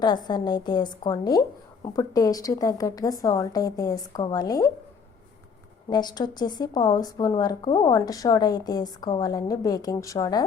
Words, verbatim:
రసాన్ని అయితే వేసుకోండి. ఇప్పుడు టేస్ట్కి తగ్గట్టుగా సాల్ట్ అయితే వేసుకోవాలి. నెక్స్ట్ వచ్చేసి పావు స్పూన్ వరకు వంట సోడా అయితే వేసుకోవాలండి, బేకింగ్ సోడా.